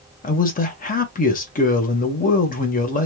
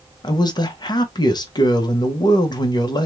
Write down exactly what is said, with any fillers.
I was the happiest girl in the world when you're late.